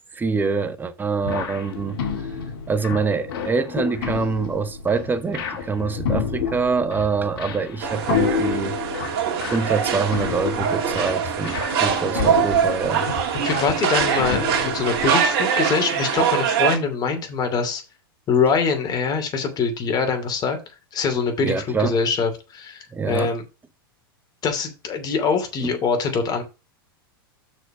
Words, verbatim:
viel. Ähm, also meine Eltern, die kamen aus weiter weg, die kamen aus Südafrika, äh, aber ich habe irgendwie unter zweihundert Euro bezahlt für den Flug aus Europa, ja. Okay, wart ihr dann mal mit so einer Billigfluggesellschaft? Ich glaube, meine Freundin meinte mal, dass Ryanair, ich weiß nicht, ob dir die Airline was sagt, das ist ja so eine Ja, klar. Billigfluggesellschaft, Ja. ähm, dass die auch die Orte dort